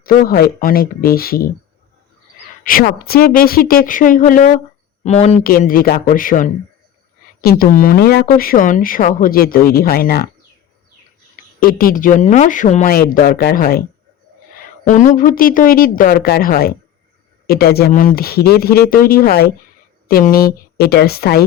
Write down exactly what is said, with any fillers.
তো হয় অনেক বেশি। সবচেয়ে বেশি টেকসই হলো মন কেন্দ্রিক আকর্ষণ, কিন্তু মনের আকর্ষণ সহজে তৈরি হয় না। এটির জন্য সময়ের দরকার হয়, অনুভূতি তৈরির দরকার হয়। এটা যেমন ধীরে ধীরে তৈরি হয়, তেমনি এটার স্থায়ী